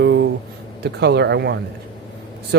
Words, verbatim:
the color I wanted. So